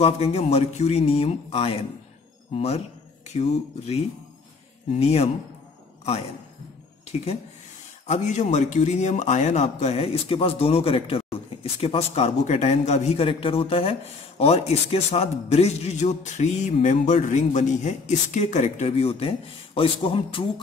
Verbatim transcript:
तो आप कहेंगे मर्क्यूरिनियम आयन, मर्क्यूरिनियम आयन, ठीक है। अब ये जो मर्क्यूरिनियम आयन आपका है, इसके पास दोनों कैरेक्टर होते हैं, इसके पास कार्बोकैटायन का भी कैरेक्टर होता है और इसके साथ ब्रिज्ड जो थ्री मेंबर्ड रिंग बनी है इसके कैरेक्टर भी होते हैं, और इसको हम ट्रू